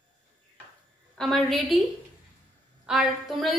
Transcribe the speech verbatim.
আমার রেডি। আর তোমরা